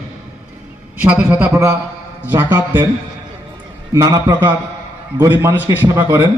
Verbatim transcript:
সাথে সাথে আপনারা যাকাত দেন, নানা প্রকার গরিব মানুষকে সেবা করেন।